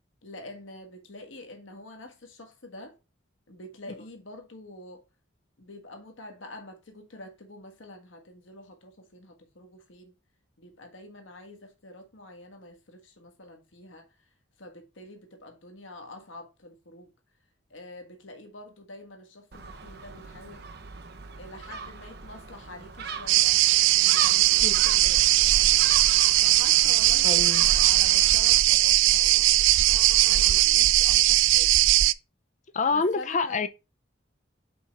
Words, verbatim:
لان بتلاقي ان هو نفس الشخص ده مم. بتلاقيه برضو بيبقى متعب بقى ما بتيجوا ترتبوا مثلا هتنزلوا هتروحوا فين هتخرجوا فين. بيبقى دايما عايز اختيارات معينة ما يصرفش مثلا فيها، فبالتالي بتبقى الدنيا أصعب في الخروج. آه، بتلاقيه برضو دايما الشخص البخيل ده بيحاول إلى حد ما يتمصلح عليكي شوية ويخليكي تحسي بنقص. فحاسة والله أيوة. إن على مستوى الصداقة ما بيبقوش ألطف حاجة. اه بس عندك حق. أنا